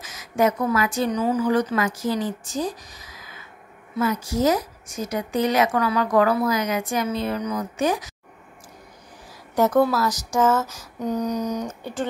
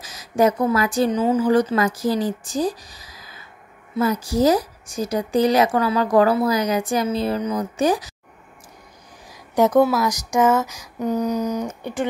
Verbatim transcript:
দেখো মাছে নুন হলুদ মাখিয়ে নিচ্ছি, মাখিয়ে সেটা তেল এখন আমার গরম হয়ে গেছে। আমি এর মধ্যে দেখো মাছটা একটু